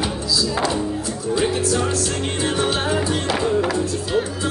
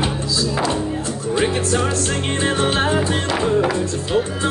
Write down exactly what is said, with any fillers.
Crickets are singing and the lightning birds are floating on.